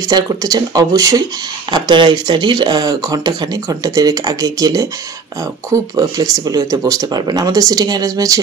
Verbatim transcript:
ইফতার করতে চান অবশ্যই আপনারা ইফতারির ঘন্টা খানেক ঘন্টা দেড়েক আগে গেলে খুব ফ্লেক্সিবল হতে বসতে পারবেন। আমাদের সিটিং অ্যারেঞ্জমেন্ট ছিল